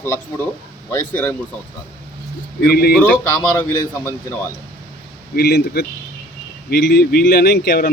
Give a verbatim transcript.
లక్ష్ముడు వయసు ఇరవై మూడు సంవత్సరాలు. వీళ్ళు కామారం విలేజ్ సంబంధించిన వాళ్ళు. వీళ్ళు ఇంత వీళ్ళు వీళ్ళనే ఇంకెవరన్నా